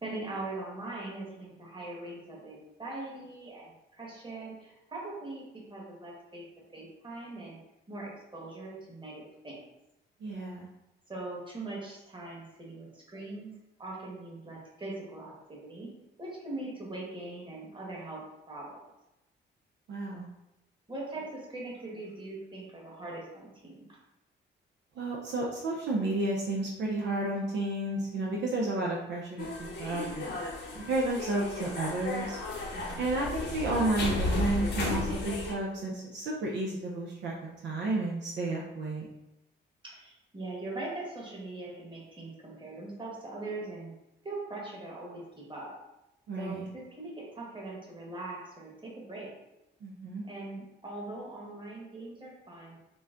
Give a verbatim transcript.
Spending hours online is linked to higher rates of anxiety and depression, probably because of less face to face time and more exposure to negative things. So, too much time sitting with screens often means less physical activity, which can lead to weight gain and other health problems. What types of screen activities do you think are the hardest on teens? Well, so social media seems pretty hard on teens, you know, because there's a lot of pressure to keep up and compare themselves to others. And I can see online gaming can also be tough since it's super easy to lose track of time and stay up late. Yeah, you're right that social media can make teens compare themselves to others and feel pressure to always keep up. So, Right. this can make it tough for them to relax or take a break. hmm And although online games are fun,